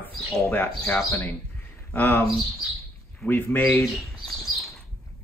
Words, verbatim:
all that happening. Um, we've made